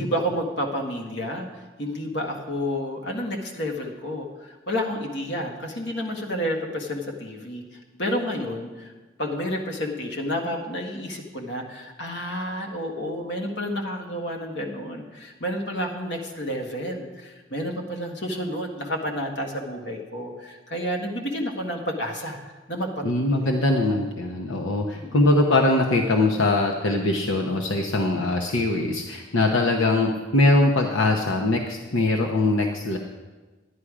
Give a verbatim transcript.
Hindi ba ako magpapamilya? Hindi ba ako anong next level ko? Wala akong ideya kasi hindi naman siya nare-represent sa T V. Pero ngayon, 'pag may representation napa naiisip ko na, ah, oo, meron palang nakakagawa ng gano'n. Meron pala akong next level. Meron pa palang susunod na kabanata sa buhay ko. Kaya nagbibigyan ako ng pag-asa na Hmm, magpatuloy. maganda naman 'yan, oo. Kumbaga parang nakita mo sa telebisyon o sa isang, ah, series na talagang merong pag-asa, next mayroong next le